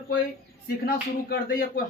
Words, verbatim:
कोई सीखना शुरू कर दे या कोई